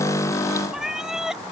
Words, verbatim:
(no speech)